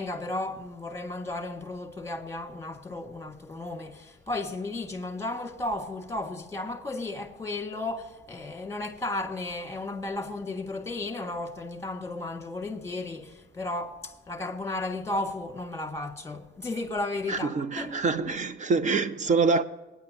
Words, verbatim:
però vorrei mangiare un prodotto che abbia un altro, un altro nome. Poi se mi dici mangiamo il tofu, il tofu si chiama così, è quello, eh, non è carne, è una bella fonte di proteine, una volta ogni tanto lo mangio volentieri, però la carbonara di tofu non me la faccio, ti dico la verità. Sono d'accordo.